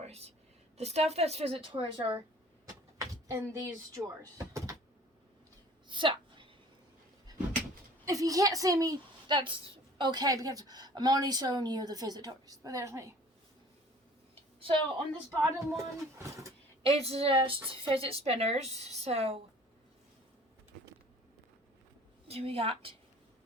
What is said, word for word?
drawers. The stuff that's Visit Toys are in these drawers. So, if you can't see me, that's okay, because I'm only showing you the Visit Toys. But there's me. So, on this bottom one, it's just fidget spinners. So, here we got